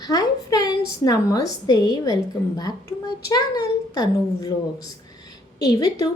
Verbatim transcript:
Hi friends, ನಮಸ್ತೆ. Welcome back to my channel Tanu vlogs. ಇವತ್ತು